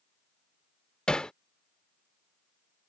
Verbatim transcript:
(no speech)